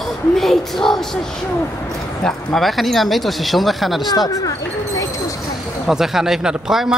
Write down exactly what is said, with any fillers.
Metrostation. Ja, maar wij gaan niet naar het metrostation, wij gaan naar de stad. Ik wil metrostation. Want wij gaan even naar de Primark.